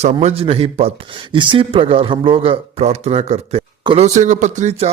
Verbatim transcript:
समझ नहीं पाते। इसी प्रकार हम लोग प्रार्थना करते हैं। कोलोसियों की पत्री चार